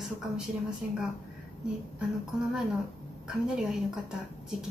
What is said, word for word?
そうかもしれませんが、ね、あのこの前の雷がひどかった時期